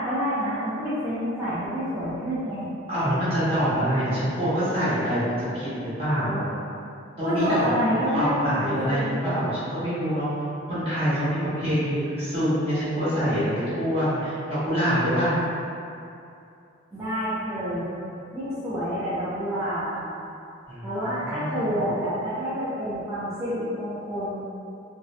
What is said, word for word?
ก็ได้นะที่เซ็ตใส่ก็ไม่สวยขึ้นไงอ้าวแล้วมันจะดรอปอะไรอะฉันกลัวก็ใส่ไปมันจะผิดหรือเปล่าอะต้องก็มีแบบดรอปอะไรก็ได้ความหมายหรืออะไรหรือเปล่าฉันก็ไม่รู้เนาะคนไทยเขามีประเพณีลึกซึ้งเนี่ยฉันกลัวใส่แล้วไปทั่วดอกกุหลาบได้ปะได้เธอยิ่งสวยเลยแหละดอกกุหลาบอืแต่ว่าถ้าเธอมแบบจะให้มันเป็นความสิริมงคล